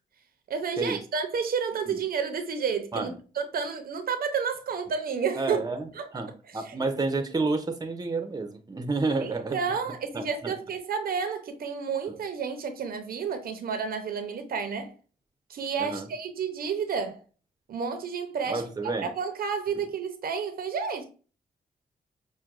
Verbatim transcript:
Eu falei: "Gente, Sei. de onde vocês tiram tanto dinheiro desse jeito? Que não Hã. tô tando não tá batendo as conta minha". É, hã. Ah, mas tem gente que luxa sem dinheiro mesmo. Então, esses dias que eu fiquei sabendo que tem muita gente aqui na vila, que a gente mora na vila militar, né, que é Aham. cheio de dívida, um monte de Olha empréstimo pra só pra vê. bancar a vida que eles têm. Eu falei: "Gente"